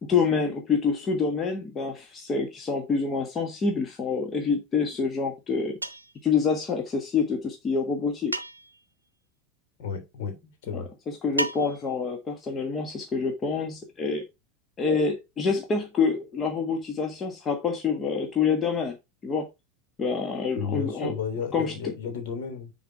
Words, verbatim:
domaines ou plutôt sous-domaines, ben, celles qui sont plus ou moins sensibles font éviter ce genre de d'utilisation excessive de tout ce qui est robotique. Oui, oui, c'est vrai. Voilà, c'est ce que je pense, genre, euh, personnellement, c'est ce que je pense. Et, et j'espère que la robotisation ne sera pas sur euh, tous les domaines, tu vois. Ben, Non, bien on- sûr, on- bah, il y a, il y comme a- je il y te... a- il y a des domaines.